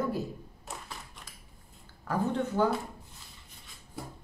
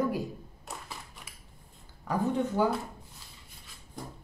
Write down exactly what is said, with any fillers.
Ok. À vous de voir.